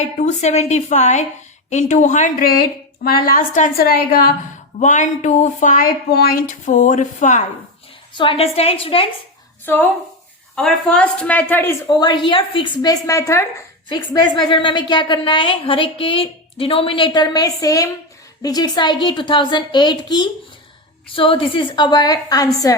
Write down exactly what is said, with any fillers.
To seventy five into hundred, हमारा last answer आएगा one two five point four five. So understand students? So our first method is over here, fixed base method. Fixed base method में हमें क्या करना है, हर एक के denominator में सेम डिजिट्स आएगी टू थाउजेंड एट की. So this is our answer.